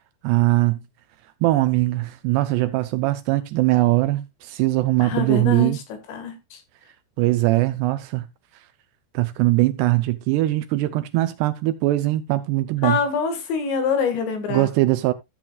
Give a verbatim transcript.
Ah, bom, amiga, nossa, já passou bastante da meia hora. Preciso arrumar para Ah, dormir. verdade, tá tarde. Pois é, nossa, tá ficando bem tarde aqui. A gente podia continuar esse papo depois, hein? Papo muito bom. Ah, vamos sim, adorei relembrar. Gostei da sua